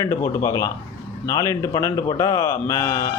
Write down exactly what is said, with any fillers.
ரெண்டு போட்டு பார்க்கலாம். நாலு இன்ட்டு பன்னெண்டு போட்டால் மே